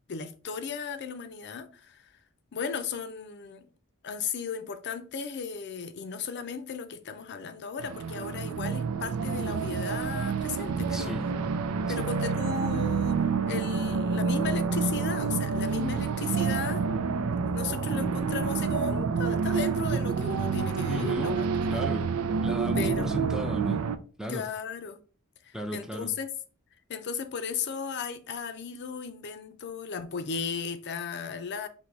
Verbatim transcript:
de la historia de la humanidad, bueno, son, han sido importantes eh, y no solamente lo que estamos hablando ahora, porque ahora igual es parte de la obviedad presente, Sí, pero, pero sí, ponte tú el- la misma electricidad, o sea, la misma electricidad, nosotros lo encontramos así como, está, está dentro de lo que uno tiene que vivir nomás, ujú, po. claro, la damos por Pero, sentado, ¿no? Claro, claro. claro, claro. Entonces, entonces por eso hay, ha habido inventos, la ampolleta, la